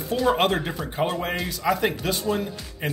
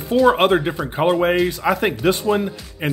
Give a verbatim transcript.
four other different colorways. I think this one and